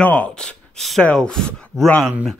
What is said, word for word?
not self-run